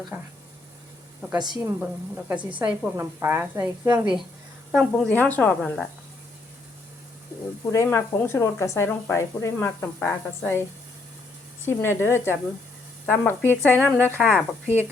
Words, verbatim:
ค่ะแล้วก็ชิมเบิ่งแล้วก็สิใส่พวกน้ำปลาใส่เครื่องสิเครื่องปรุงที่เฮาชอบนั่นแหละผู้ใดมักผงชูรสก็ใส่ลงไปผู้ใดมักน้ำปลาก็ใส่ชิมแน่เด้อจ้ะตำบักพริกใส่น้ำเด้อค่ะบักพริก